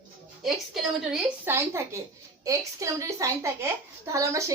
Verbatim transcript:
x কিলোমিটারই sign থাকে x কিলোমিটারই sign থাকে তাহলে আমরা